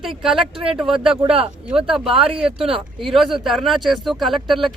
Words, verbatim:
collectorate వద్ద కూడా యువత భారీ ఎత్తున ఈ రోజు ధర్నా చేస్తూ కలెక్టర్లకి